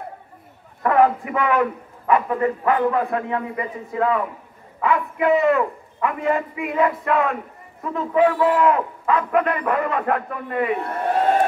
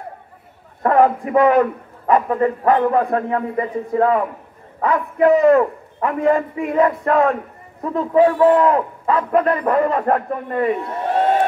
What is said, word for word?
সারা জীবন আপনাদের ভালোবাসা নিয়ে আমি বেঁচে ছিলাম। আজকেও আমি এমপি ইলেকশন শুধু করব আপনাদের ভালোবাসার জন্য।